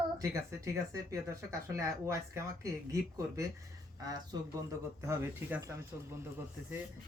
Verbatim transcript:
ঠিক আছে ঠিক আছে প্রিয় দর্শক, আসলে ও আজকে আমাকে গিফট করবে, চোখ বন্ধ করতে হবে। ঠিক আছে, আমি চোখ বন্ধ করতেছি।